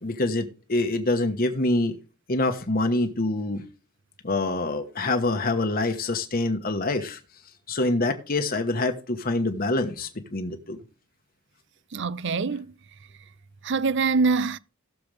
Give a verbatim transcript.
because it it, it doesn't give me enough money to uh, have a have a life, sustain a life. So in that case, I will have to find a balance between the two. Okay. Okay, then. Uh,